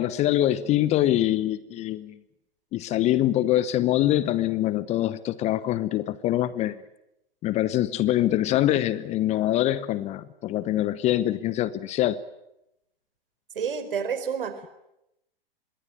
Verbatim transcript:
hacer algo distinto y, y, y salir un poco de ese molde. También, bueno, todos estos trabajos en plataformas me, me parecen súper interesantes e innovadores con la, por la tecnología de inteligencia artificial. Sí, te resuma.